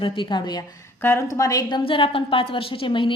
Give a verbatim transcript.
प्रती काढूया, कारण तुम्हाला एकदम जर आपण पाच वर्षाचे महिने